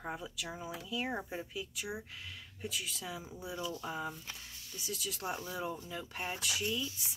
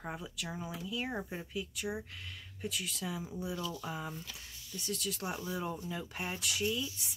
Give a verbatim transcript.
private journaling here, or put a picture, put you some little, um, this is just like little notepad sheets.